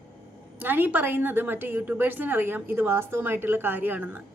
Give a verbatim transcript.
ഞാനീ പറയുന്നത് മറ്റേ യൂട്യൂബേഴ്സിനറിയാം ഇത് വാസ്തവമായിട്ടുള്ള കാര്യമാണെന്ന്.